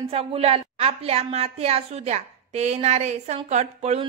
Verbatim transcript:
चा गुलाल आपल्या माथे असू द्या, ते येणारे संकट पळून